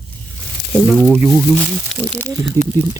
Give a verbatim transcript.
อยู่อยู่อยู่ดินดินดิน